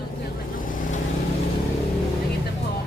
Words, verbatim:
เครื่องมันนุ่มอันนี้จะพอง